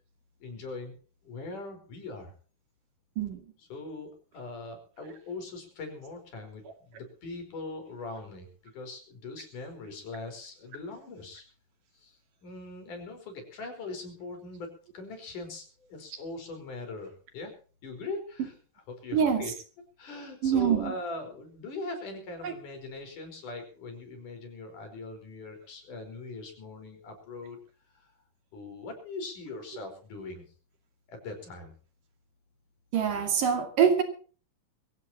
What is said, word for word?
enjoying where we are. So uh, I would also spend more time with the people around me because those memories last the longest. Mm, and don't forget, travel is important, but connections is also matter. Yeah, you agree? I hope you agree. Yes. So, Yeah. uh, do you have any kind of imaginations, like when you imagine your ideal New Year's uh, New Year's morning abroad? What do you see yourself doing at that time? Yeah. So if